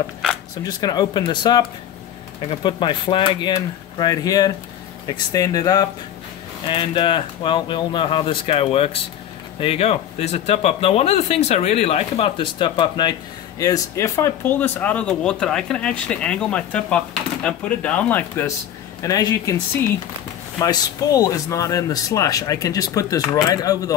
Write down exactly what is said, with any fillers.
So I'm just going to open this up. I can put my flag in right here, extend it up, and uh, well, we all know how this guy works. There you go. There's a tip up. Now, one of the things I really like about this tip up, Nate, is if I pull this out of the water, I can actually angle my tip up and put it down like this. And as you can see, my spool is not in the slush. I can just put this right over the